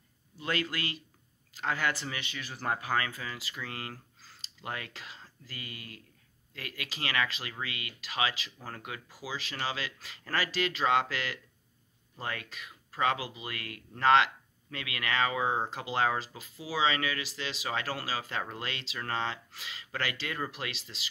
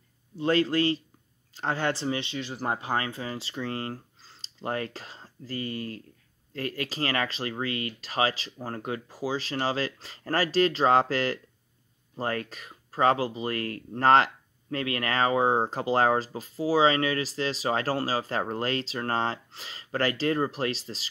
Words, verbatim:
lately, I've had some issues with my PinePhone screen, like the it, it can't actually read touch on a good portion of it, and I did drop it like probably not maybe an hour or a couple hours before I noticed this, so I don't know if that relates or not, but I did replace the